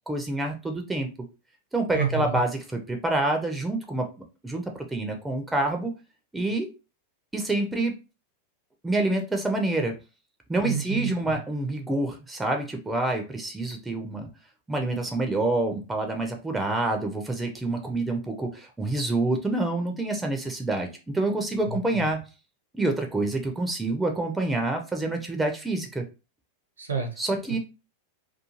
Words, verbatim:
cozinhar todo o tempo. Então pega aquela Aham. base que foi preparada, junto com uma junta a proteína com o carbo e e sempre me alimento dessa maneira. Não exige Entendi. uma um rigor, sabe, tipo: "Ah, eu preciso ter uma uma alimentação melhor, um paladar mais apurado, vou fazer aqui uma comida um pouco um risoto", não, não tem essa necessidade. Então eu consigo Entendi. acompanhar. E outra coisa que eu consigo acompanhar fazendo atividade física. Certo. Só que